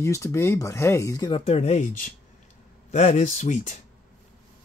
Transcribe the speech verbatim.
he used to be, but hey, he's getting up there in age. That is sweet.